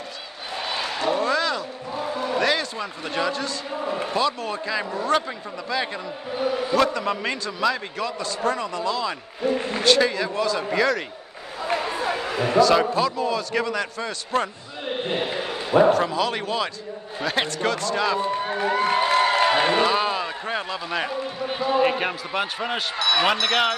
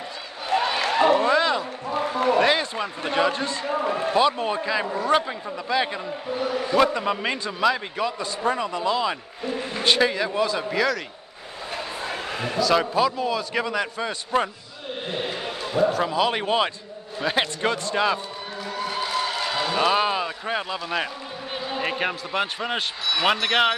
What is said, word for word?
Well, there's one for the judges. Podmore came ripping from the back and with the momentum maybe got the sprint on the line. Gee, that was a beauty. So Podmore has given that first sprint from Holly White. That's good stuff. Oh, the crowd loving that. Here comes the bunch finish. One to go.